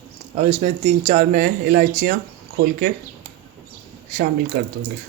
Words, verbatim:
अब इसमें तीन चार मैं इलायचियाँ खोल के शामिल कर दूँगी।